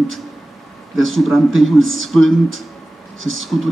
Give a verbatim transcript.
de supranteiul sfânt se scuture